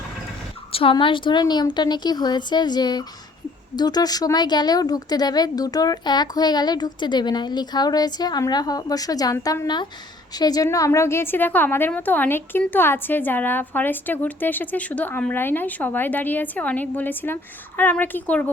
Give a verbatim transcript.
ছ মাস ধরে নিয়মটা নাকি হয়েছে যে দুটোর সময় গেলেও ঢুকতে দেবে, দুটোর এক হয়ে গেলে ঢুকতে দেবে না, লেখাও রয়েছে। আমরা অবশ্য জানতাম না, সেই জন্য আমরাও গিয়েছি। দেখো আমাদের মতো অনেক কিন্তু আছে যারা ফরেস্টে ঘুরতে এসেছে, শুধু আমরাই নয় সবাই দাঁড়িয়ে আছে। অনেক বলেছিলাম, আর আমরা কি করব,